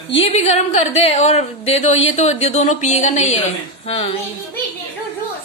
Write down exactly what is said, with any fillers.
ये भी गर्म कर दे और दे दो, ये तो ये दोनों पिएगा नहीं है। हाँ